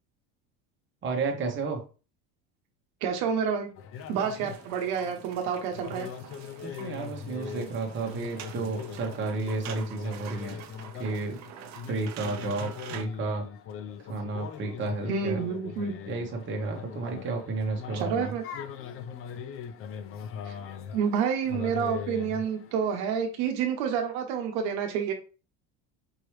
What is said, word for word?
और यार कैसे हो? कैसे हो मेरे भाई। बस यार बढ़िया यार, तुम बताओ क्या चल रहा है। कुछ नहीं यार, बस न्यूज़ देख रहा था अभी। जो सरकारी ये सारी चीज़ें हो रही हैं कि फ्री का जॉब, फ्री का खाना, फ्री का हेल्थ हम्म केयर, हम्म, हम्म। यही सब देख रहा था। तुम्हारी क्या ओपिनियन है उसके बारे चलो में? यार भाई, मेरा ओपिनियन तो है कि जिनको जरूरत है उनको देना चाहिए।